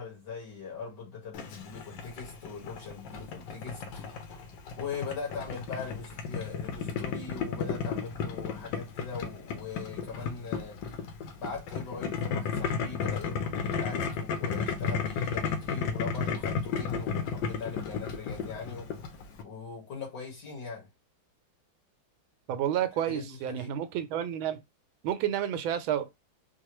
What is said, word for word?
ازاي اربط داتابيز بالديليفر تكست والاوبشن بالديليفر تكست، وبدات اعمل بقى ريبوزيتوري وبدات اعمل له حاجات كده، وكمان بعت اي بي اي لواحد صاحبي بدا يربط بتاعتي واشتغل بالداتابيز وربط وخدته منه والحمد لله البيانات رجعت يعني، وكنا كويسين يعني. طب والله كويس، يعني احنا ممكن كمان نعمل ممكن نعمل مشاريع سوا.